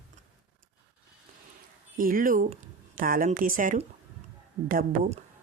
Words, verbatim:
ఇల్లు తాళం తీశారు. డబ్బు